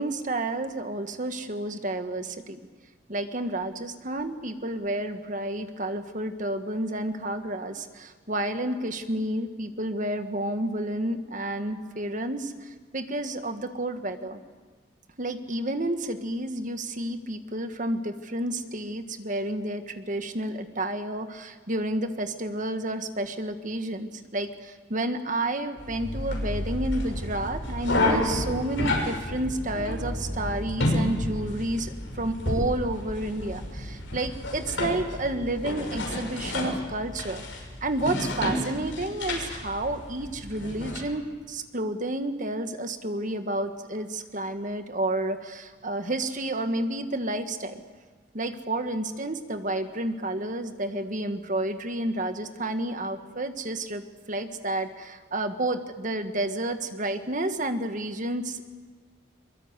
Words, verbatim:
styles also shows diversity. Like in Rajasthan, people wear bright, colorful turbans and khagras, while in Kashmir, people wear warm woolen and fairans because of the cold weather. Like even in cities, you see people from different states wearing their traditional attire during the festivals or special occasions. Like when I went to a wedding in Gujarat, I noticed so many different styles of saris and jewelries from all over India. Like it's like a living exhibition of culture. And what's fascinating is how each religion's clothing tells a story about its climate or uh, history or maybe the lifestyle. Like, for instance, the vibrant colors, the heavy embroidery in Rajasthani outfits just reflects that uh, both the desert's brightness and the region's